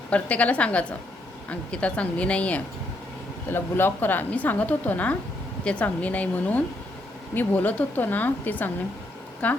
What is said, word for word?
प्रत्येकाला सांगायचं अंकिता चांगली नाही आहे, त्याला ब्लॉक करा. मी सांगत होतो ना ते चांगली नाही म्हणून, मी बोलत होतो ना ते चांगले का.